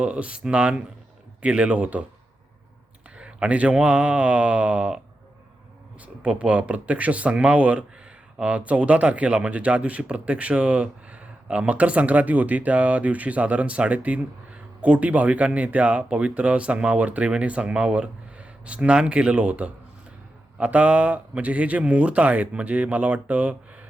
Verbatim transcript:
स्नान केलेलं होतं. आणि जेव्हा प प प्रत्यक्ष संगमावर चौदा तारखेला म्हणजे ज्या दिवशी प्रत्यक्ष मकर संक्रांती होती त्या दिवशी साधारण साडेतीन कोटी भाविकांनी त्या पवित्र संगमावर त्रिवेणी संगमावर स्नान केलेलं होतं. आता म्हणजे हे जे मुहूर्त आहेत म्हणजे मला वाटतं